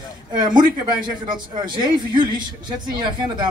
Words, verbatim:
Uh, moet ik erbij zeggen dat uh, zeven juli, zet het in je agenda, dames.